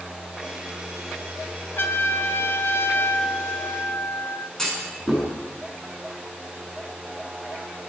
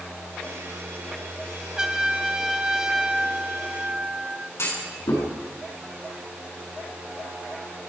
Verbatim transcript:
(no speech)